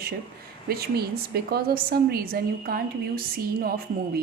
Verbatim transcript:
which means because of some reason you can't view scene of movie.